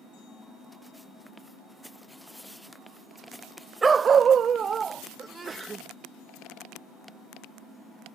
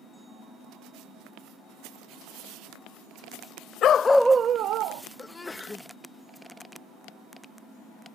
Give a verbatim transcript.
(no speech)